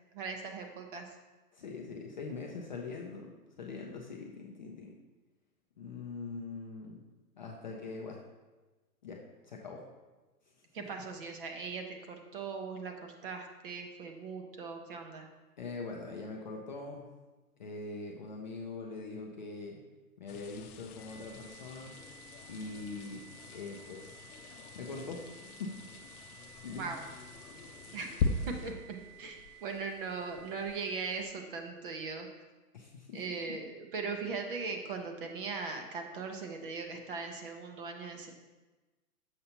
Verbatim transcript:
Para esas épocas. Sí, sí, seis meses saliendo, saliendo así, tin, tin, tin. Mm, hasta que, bueno, ya, se acabó. ¿Qué pasó? Si, o sea, ella te cortó, vos la cortaste, fue mutuo, ¿qué onda? Eh, bueno, ella me cortó, eh, un amigo le dijo que me había visto con otra persona y eh, pues me cortó y listo. Wow. Bueno, no, no llegué a eso tanto yo. Eh, pero fíjate que cuando tenía catorce, que te digo que estaba en segundo año de